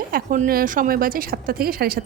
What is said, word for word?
এখন সময় বাজে সাতটা থেকে সাড়ে সাতটা।